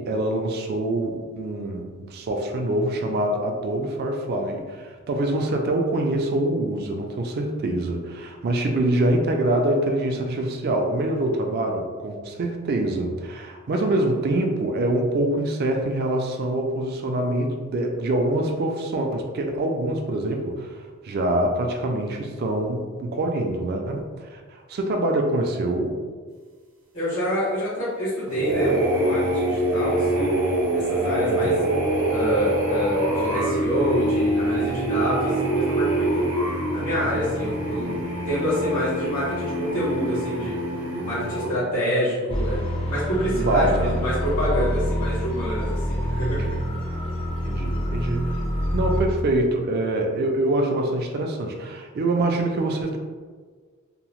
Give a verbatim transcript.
ela lançou um software novo chamado Adobe Firefly. Talvez você até o conheça ou o use, eu não tenho certeza. Mas tipo, ele já é integrado à inteligência artificial. Melhorou o trabalho? Com certeza. Mas ao mesmo tempo é um pouco incerto em relação ao posicionamento de, de algumas profissões, porque algumas, por exemplo, já praticamente estão encolhendo, né? Você trabalha com S E O? Eu já, eu já tra- eu estudei, né, marketing digital, assim, essas áreas mais ah, ah, de S E O, de análise de dados, assim, mas não é muito na minha área, assim, eu, eu tendo a ser mais de marketing de conteúdo, assim, de marketing estratégico, né, mais publicidade mesmo, mais propaganda, assim, mais urbanas, assim. Entendi, entendi. Não, perfeito. É, eu, eu acho bastante interessante. Eu imagino que você